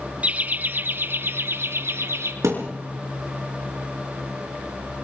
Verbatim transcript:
(no speech)